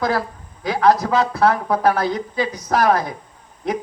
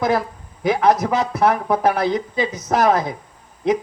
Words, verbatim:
पर्यंत हे अजिबात थांग पताना इतके ढिसाळ आहे.